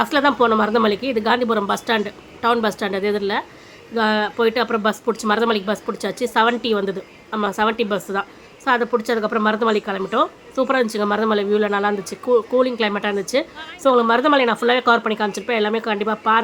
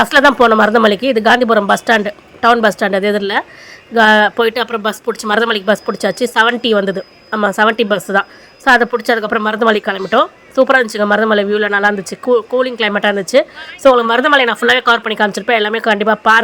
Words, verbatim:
பஸ்ஸில் தான் போனோம் மருதமலைக்கு. இது Gandhipuram bus stand, town bus stand. அது எதிரில் போயிட்டு அப்புறம் பஸ் பிடிச்சி மருதமலைக்கு பஸ் பிடிச்சாச்சு. செவன்ட்டி வந்தது, ஆமாம் செவன்ட்டி பஸ் தான். ஸோ அதை பிடிச்சதுக்கப்புறம் மருதமலைக்கு கிளம்பிட்டோம். சூப்பராக இருந்துச்சுங்க மருதமலை வியூவில், நல்லா இருந்துச்சு, கூ கூலிங் கிளைமேட்டாக இருந்துச்சு. ஸோ உங்களுக்கு மருதமலை நான் ஃபுல்லாகவே கவர் பண்ணி காமிச்சிருப்பேன். எல்லாமே கண்டிப்பாக பாருங்கள்.